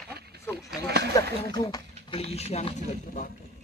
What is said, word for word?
So schnell sieht der Foto, die ich an die Welt